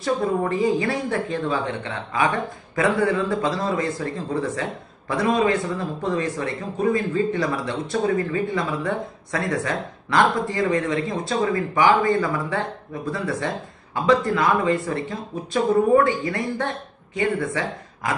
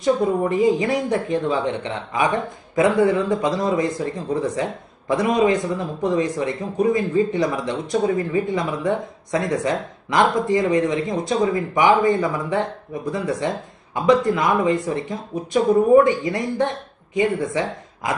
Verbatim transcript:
உச்சகுருவோடையே இணைந்த கேதுவாக இருக்கிறார். ஆக பிறந்ததிலிருந்து பதினோரு வயசு வரைக்கும் குருதசை, பதினோரு வயசுலேருந்து முப்பது வயசு வரைக்கும் குருவின் வீட்டில் அமர்ந்த உச்சகுருவின் வீட்டில் அமர்ந்த சனி தசை, நாற்பத்தி ஏழு வயது வரைக்கும் உச்சகுருவின் பார்வையில் அமர்ந்த புதன் தசை, ஐம்பத்தி நாலு வயசு வரைக்கும் உச்சகுருவோடு இணைந்த கேது தசை,